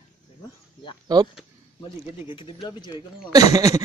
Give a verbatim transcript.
Diba? Yeah. Up. Maliga-liga kita bila video kamu.